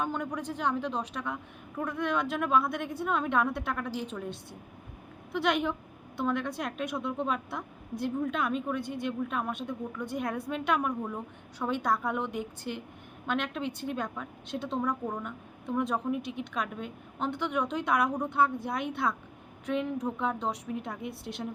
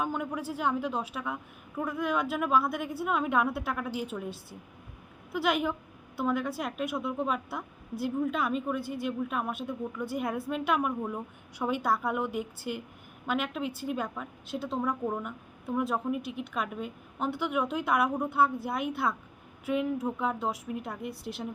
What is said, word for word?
আমার মনে পড়েছে যে আমি তো দশ টাকা টোটোতে দেওয়ার জন্য বাঁ হাতে রেখেছিলাম, আমি ডান হাতের টাকাটা দিয়ে চলে এসেছি। তো যাই হোক, তোমাদের কাছে একটাই সতর্কবার্তা, যে ভুলটা আমি করেছি, যে ভুলটা আমার সাথে ঘটলো, যে হ্যারাসমেন্টটা আমার হলো, সবাই তাকালো, দেখছে, মানে একটা বিচ্ছিরি ব্যাপার, সেটা তোমরা করো না। তোমরা যখনই টিকিট কাটবে, অন্তত যতই তাড়াহুড়ো থাক, যাই থাক, ট্রেন ঢোকার দশ মিনিট আগে স্টেশনে